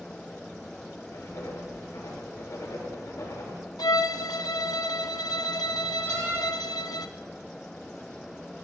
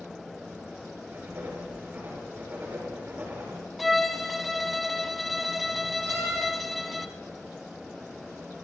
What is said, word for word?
(no speech)